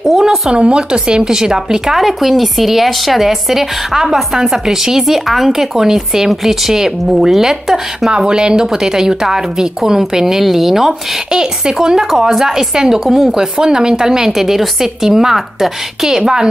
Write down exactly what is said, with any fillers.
Uno, sono molto semplici da applicare, quindi si riesce ad essere abbastanza precisi anche con il semplice bullet, ma volendo potete aiutarvi con un pennellino. E seconda cosa, essendo comunque fondamentalmente dei rossetti matte che vanno